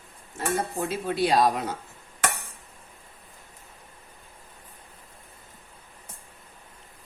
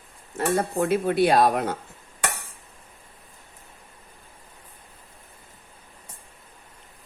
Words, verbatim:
നല്ല പൊടി പൊടിയാവണം.